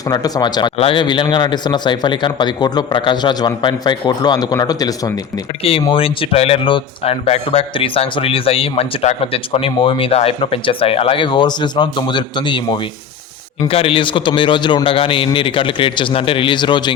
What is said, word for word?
చేసుకున్నట్టు సమాచారం. అలాగే విలన్ గా నటిస్తున్న సైఫ్ అలీ ఖాన్ పది కోట్లు, Prakash Raj one point five కోట్లు అందుకున్నట్టు తెలుస్తుంది. ఇప్పటికీ ఈ మూవీ నుంచి ట్రైలర్లు and back to back three songs release అయ్యి మంచి టాక్ ను తెచ్చుకొని మూవీ మీద హైప్ ను పెంచేస్తాయి. అలాగే ఓవర్సీస్ లో దుమ్ము దులుపుతుంది ఈ మూవీ. ఇంకా రిలీజ్ కు తొమ్మిది రోజులు ఉండగానే ఎన్ని రికార్డులు క్రియేట్ చేసిందంటే రిలీజ్ రోజు